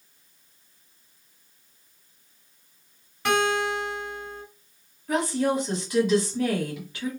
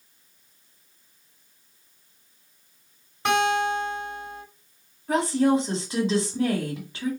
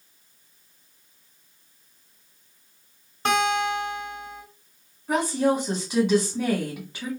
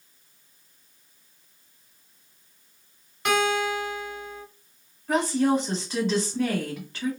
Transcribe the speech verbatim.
Graciosa stood dismayed,